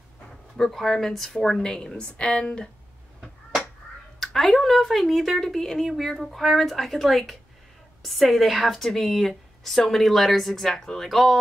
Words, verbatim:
requirements for names, and I don't know if I need there to be any weird requirements. I could like say they have to be so many letters exactly, like all